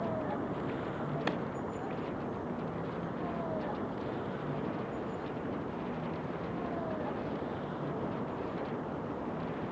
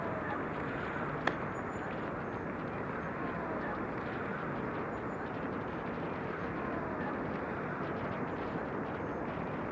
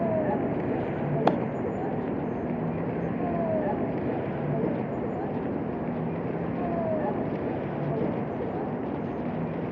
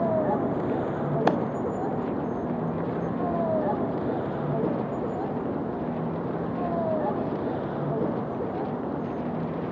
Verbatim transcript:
(no speech)